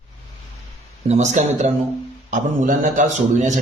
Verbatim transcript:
नमस्कार मित्रांनो, आपण मुलांना काल सोडविण्यासाठी